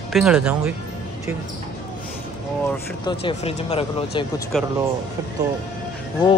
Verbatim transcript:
पिघल जाऊंगी, ठीक है। और फिर तो चाहे फ्रिज में रख लो, चाहे कुछ कर लो, फिर तो वो